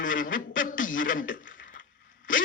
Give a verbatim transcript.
முப்பத்தி இரண்டு